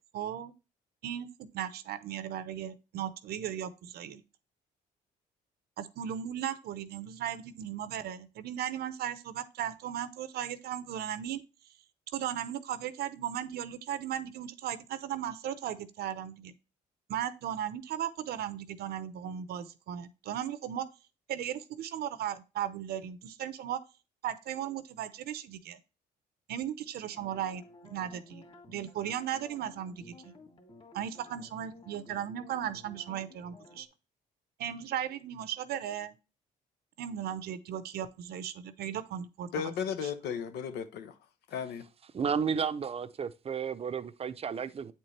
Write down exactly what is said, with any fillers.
خب این خوب نقش در میاره برای ناتویی یا یاکوزایی. از گول و مول نخورید. امروز رای بدید نیما بره. ببین دنی، من سر صحبت ده تا من تو رو تارگت کردم، دانمین تو دانمین رو کاور کردی، با من دیالوگ کردی، من دیگه اونجا تارگت نزدم، مهسا رو تارگت کردم دیگه. من دانمین توقع دارم دیگه دانمین باهامون بازی کنه. دانمین خب ما پلیر خوبی شما رو قبول داریم، دوست داریم شما فکتای ما رو متوجه بشی دیگه. نمیدونم که چرا شما رأی ندادی. دلخوری هم نداریم از هم دیگه که. من هیچ وقت به شما بی احترامی نمی‌کنم، همیشه به شما احترام گذاشتم. امروز رأی بدید نیماشا بره. نمیدونم جدی با کیا کوزایی شده، پیدا کنید پورتال. بده بده بهت بگم، بده بهت بگم. یعنی من میدم به عاطفه. برو میخوای کلک بزن.